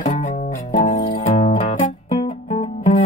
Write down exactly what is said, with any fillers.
(no speech)